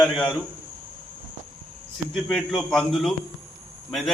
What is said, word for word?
గారు సిద్దిపేటలో పందులు, మెదక్